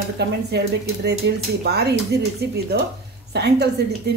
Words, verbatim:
Comments ಹೇಳಬೇಕಿದ್ರೆ ತಿಳಿಸಿ. ಭಾರಿ easy recipe ಇದು. ಸಾಯಂಕಾಲ ಸಿಡಿ